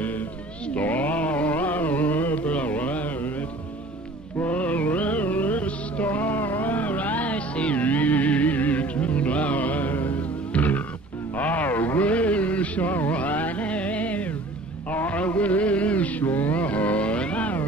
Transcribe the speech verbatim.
I wish I wish I